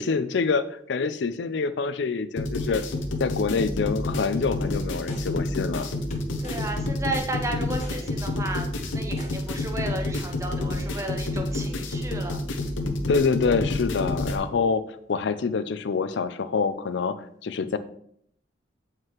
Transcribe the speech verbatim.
信这个感觉写信这个方式已经就是在国内已经很久很久没有人写过信了。对啊，现在大家如果写信的话，那也肯定不是为了日常交流，而是为了一种情绪了。对对对，是的。然后我还记得，就是我小时候可能就是在